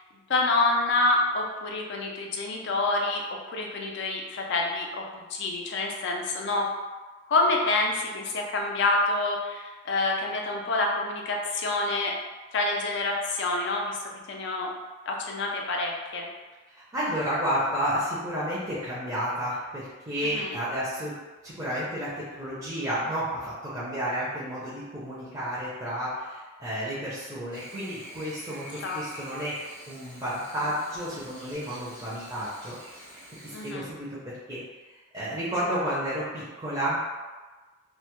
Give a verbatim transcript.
Tua nonna, oppure con i tuoi genitori, oppure con i tuoi fratelli o cugini, cioè nel senso, no, come pensi che sia cambiato ehm, cambiata un po' la comunicazione tra le generazioni, no, visto che te ne ho accennate parecchie. Allora guarda, sicuramente è cambiata, perché Mh-mh. adesso sicuramente la tecnologia, no, ha fatto cambiare anche il modo di comunicare tra, ehm, le persone. Quindi questo molto spesso non Esatto. è un vantaggio, secondo me, ma uno svantaggio, e ti spiego Mh-mh. subito perché. Ehm, ricordo quando ero piccola